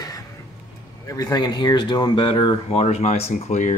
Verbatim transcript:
Everything in here is doing better. Water's nice and clear.